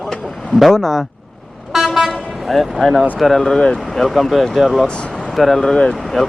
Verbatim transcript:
ಡೌನಾ? Hi ನಮಸ್ಕಾರ ಎಲ್ರಿಗೂ, welcome to S D R vlogs. ಎಲ್ರಿಗೂ